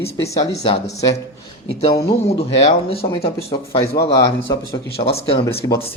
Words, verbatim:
especializada, certo? Então, no mundo real, não é somente uma pessoa que faz o alarme, não é só uma pessoa que instala as câmeras, que bota